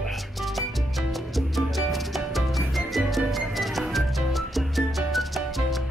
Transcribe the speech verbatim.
(no speech)